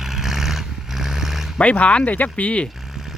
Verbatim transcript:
ใบผานได้จักปี